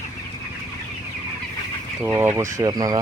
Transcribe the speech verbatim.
তো অবশ্যই আপনারা